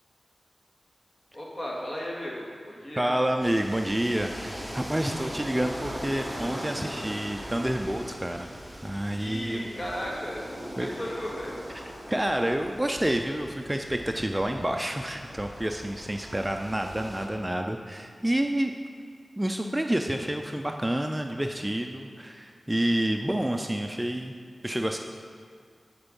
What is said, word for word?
Opa, fala aí, amigo. Bom dia. Fala, amigo, bom dia. Rapaz, estou te ligando porque ontem assisti Thunderbolts, cara. Aí, E caraca, como é que foi, meu velho? cara, eu gostei, viu? Eu fui com a expectativa lá embaixo. Então fui assim, sem esperar nada, nada, nada. E me surpreendi, assim, achei o filme bacana, divertido. E bom, assim, achei. Eu chegou a